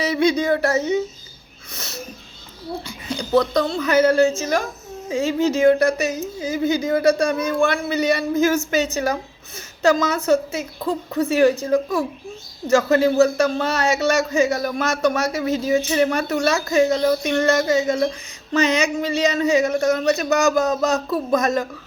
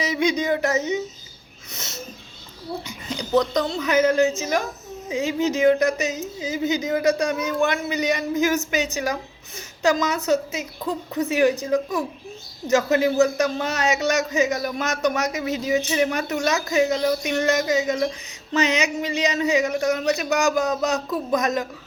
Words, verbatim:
এই ভিডিওটাই প্রথম ভাইরাল হয়েছিল, এই ভিডিওটাতেই এই ভিডিওটাতে আমি ওয়ান মিলিয়ন ভিউজ পেয়েছিলাম। তা মা সত্যি খুব খুশি হয়েছিল, খুব। যখনই বলতাম মা এক লাখ হয়ে গেল, মা তোমাকে ভিডিও ছেড়ে মা দু লাখ হয়ে গেল, তিন লাখ হয়ে গেল, মা এক মিলিয়ন হয়ে গেল, তখন বলছে বাহ বাহ বাহ খুব ভালো।